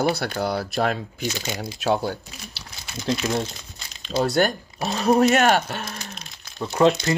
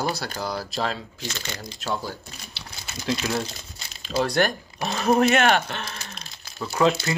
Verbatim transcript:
It looks like a giant piece of candy chocolate. I think it is. Oh, is it? Oh, yeah. The crushed peanut.